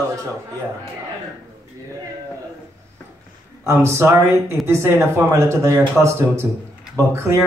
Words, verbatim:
Show. Yeah. Yeah. I'm sorry if this ain't a format that you're accustomed to, but clear.